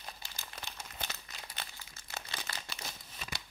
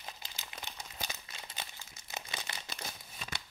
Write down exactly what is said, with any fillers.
(no speech)